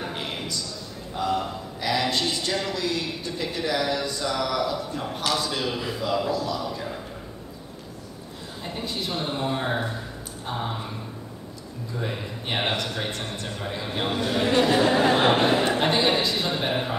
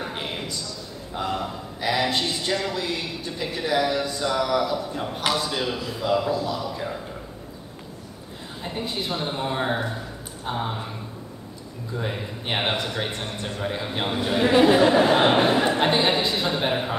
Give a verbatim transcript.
games. Uh, and she's generally depicted as uh, a you know, positive uh, role model character. I think she's one of the more um, good. Yeah, that was a great sentence, everybody. I hope y'all enjoyed it. um, I think I think she's one of the better.